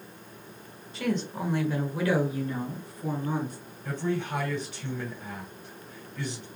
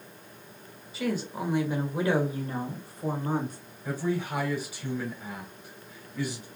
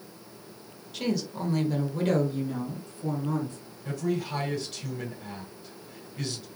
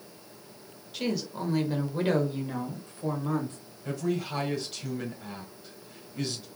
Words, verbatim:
She's only been a widow, you know, four months. Every highest human act is